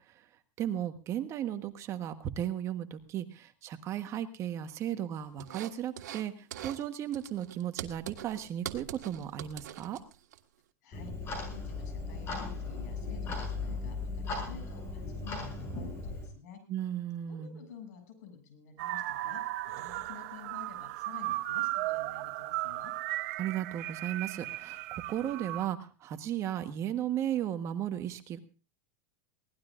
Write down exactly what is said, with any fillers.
でも、現代の読者が古典を読むとき、社会背景や制度が分かりづらくて、登場人物の気持ちが理解しにくいこともありますか？はい、その社会背景や制度の違いが分かりづらいと感じることがあることですね。うーどの部ん。分が特に気になりましたか？具体的な点があれば、さらに詳しくご案内できますよ。ありがとうございます。心では恥や家の名誉を守る意識